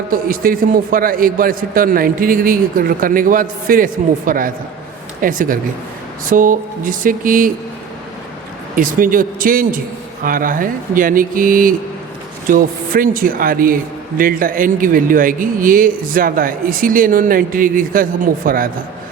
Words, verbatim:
तो इस तरीके से मूव कर रहा है, एक बार इसे टर्न नाइन्टी डिग्री करने के बाद फिर ऐसे मूव कर आया था ऐसे करके। सो so, जिससे कि इसमें जो चेंज आ रहा है यानी कि जो फ्रिंज आ रही है डेल्टा एन की वैल्यू आएगी ये ज़्यादा है, इसीलिए इन्होंने नाइन्टी डिग्री का मूव कराया था।